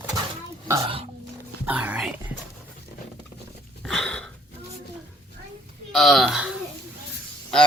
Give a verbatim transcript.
Uh, all right. Uh.